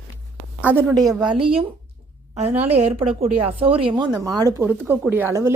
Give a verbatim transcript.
அதனுடைய வலியும் அதனால் ஏற்படக்கூடிய அசௌகரியமும் அந்த மாடு பொறுத்துக்கக்கூடிய அளவில்